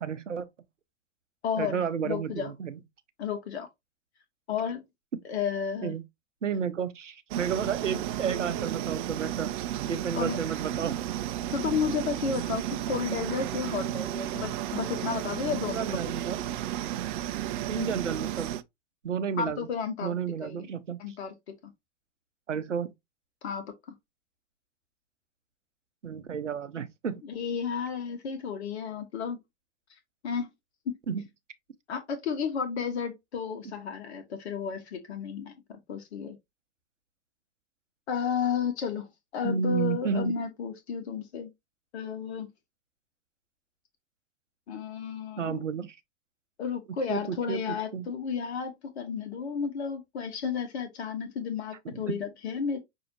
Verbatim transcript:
अनुष्का और अनुष्का काफ़ी बड़ा रुक जा, मोटिवेशन है। रुक जा और अ, नहीं, नहीं मेरे को मेरे को पता एक एक आंसर बताओ तो बेटा डिफरेंट और वर्जन मत बताओ। तो तुम मुझे बस ये बताओ कि कोल्ड डेजर्ट या हॉट डेजर्ट, बस बस इतना बता दो, ये दो पूरा मिला दो इन जनरल मतलब दोनों ही हाँ मिला तो दो फिर दोनों ही अंटार्कटिका मिला दो ही, मतलब अंटार्कटिका। अनुष्का हाँ पक्का। हम्म, सही जवाब है। ये यार ऐसे ही थोड़ी है मतलब हैं? आ, क्योंकि हॉट डेजर्ट तो सहारा है तो फिर वो अफ्रीका में ही आएगा तो इसलिए अ, चलो अब अब मैं पूछती हूँ तुमसे अ, हाँ अम, बोलो रुको पूछिए यार थोड़ा, पूछिए याद पूछिए। तो याद तो करने दो, मतलब क्वेश्चन ऐसे अचानक से दिमाग पे थोड़ी रखे हैं मेरे।